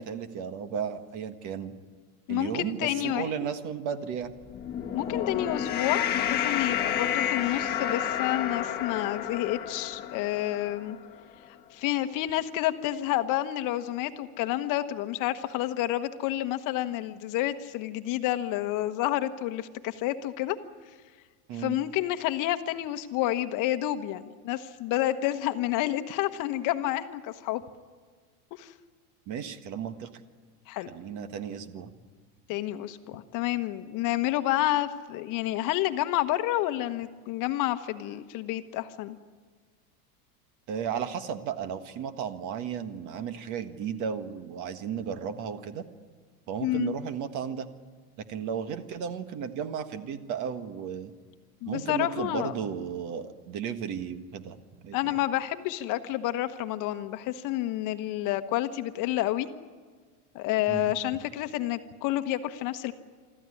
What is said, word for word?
تالت يا رابع ايا كان ممكن اليوم، بس تاني نقول واحد للناس من بدري يعني. ممكن تاني أسبوع بحيث إن يبقى برضه في النص لسه الناس ما زهقتش. آم، في في ناس كده بتزهق بقى من العزومات والكلام ده وتبقى مش عارفة خلاص جربت كل مثلا الديزرتس الجديدة اللي ظهرت والافتكاسات وكده، مم. فممكن نخليها في تاني أسبوع يبقى يا دوب يعني ناس بدأت تزهق من عيلتها فنتجمع احنا كأصحاب. ماشي، كلام منطقي. حلو، خلينا تاني اسبوع. تاني أسبوع تمام. نعمله بقى في يعني هل نتجمع برا ولا نتجمع في ال... في البيت أحسن؟ آه، على حسب بقى، لو في مطعم معين عامل حاجة جديدة وعايزين نجربها وكده فممكن نروح مم. المطعم ده، لكن لو غير كده ممكن نتجمع في البيت بقى، وممكن نطلب بصراحة برضو دليفري وكده عادي أنا ما يعني. بحبش الأكل برا في رمضان، بحس إن الكواليتي بتقل قوي. آه، عشان مم. فكرة إن كله بياكل في نفس